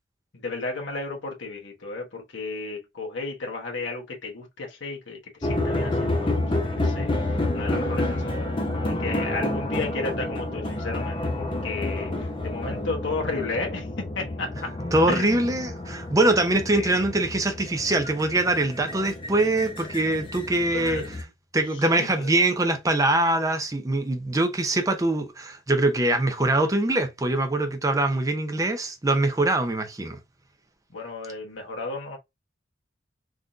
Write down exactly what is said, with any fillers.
De verdad que me alegro por ti, viejito, ¿eh? Porque coger y trabajar de algo que te guste hacer y que, que te sienta bien haciendo, o sea, debe ser una de las mejores sensaciones. Y que algún día quiero estar como tú, sinceramente, porque de momento todo horrible, ¿eh? Todo horrible. Bueno, también estoy entrenando inteligencia artificial. Te podría dar el dato después, porque tú que te, te manejas bien con las palabras y, mi- y yo que sepa tú, yo creo que has mejorado tu inglés. Pues yo me acuerdo que tú hablabas muy bien inglés, lo has mejorado, me imagino. Bueno, eh, mejorado no.